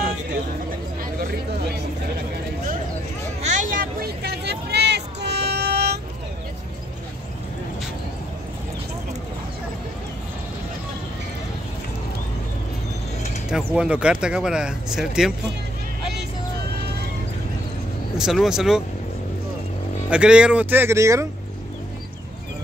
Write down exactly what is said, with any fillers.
¡Ay, agüitas de fresco! Están jugando cartas acá para hacer tiempo. Un saludo, un saludo. ¿A qué le llegaron ustedes? ¿A qué le llegaron?